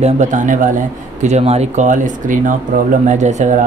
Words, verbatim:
हम बताने वाले हैं कि जो हमारी कॉल स्क्रीन ऑफ प्रॉब्लम है, जैसे अगर